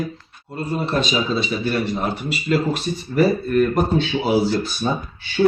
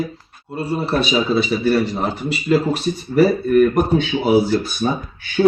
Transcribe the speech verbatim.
Korozyona karşı arkadaşlar direncini artırmış blok oksit ve e, bakın şu ağız yapısına. Şöyle